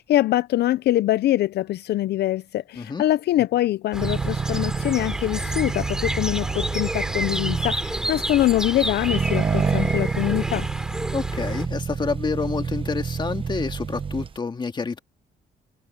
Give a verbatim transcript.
e abbattono anche le barriere tra persone diverse. Mhm. Alla fine poi, quando la trasformazione è anche vissuta proprio come un'opportunità condivisa, nascono nuovi legami e si rafforza anche la comunità. Ok, è stato davvero molto interessante e soprattutto mi hai chiarito